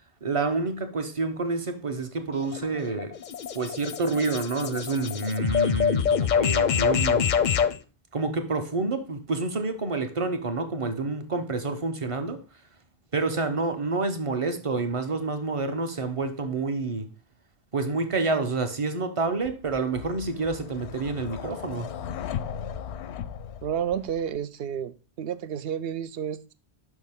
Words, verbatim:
La única cuestión con ese, pues, es que produce, pues, cierto ruido, ¿no? O sea, es un... como que profundo, pues un sonido como electrónico, ¿no? Como el de un compresor funcionando. Pero, o sea, no, no es molesto y más los más modernos se han vuelto muy, pues muy callados. O sea, sí es notable, pero a lo mejor ni siquiera se te metería en el micrófono. Probablemente, este, fíjate que sí había visto esto.